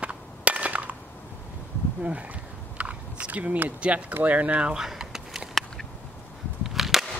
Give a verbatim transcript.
It's giving me a death glare now.